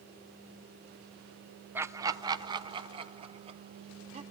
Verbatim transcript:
(no speech)